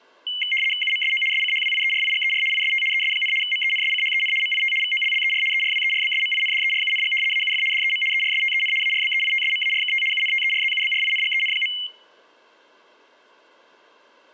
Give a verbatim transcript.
(no speech)